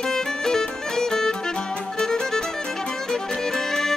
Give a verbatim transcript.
(no speech)